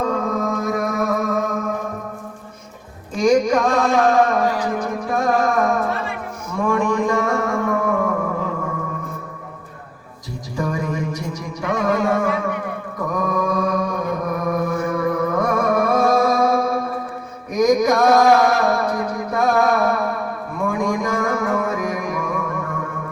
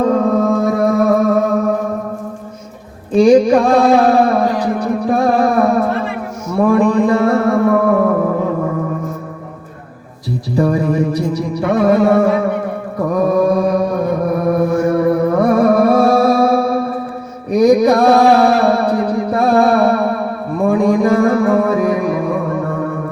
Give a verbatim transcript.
एका चिंता मणिना चित्तरे चिंतन कर एका चिंता मणिना